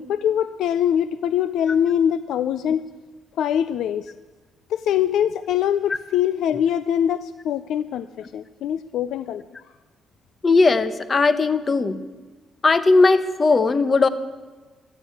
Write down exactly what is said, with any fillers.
But you were tell me, but you tell me in the thousand quiet ways. The sentence alone would feel heavier than the spoken confession. Any spoken confession. Yes, I think too. I think my phone would